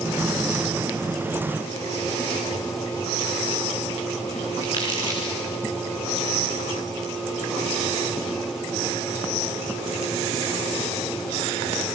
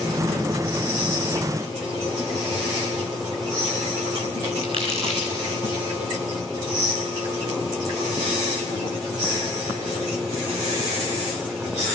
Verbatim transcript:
(no speech)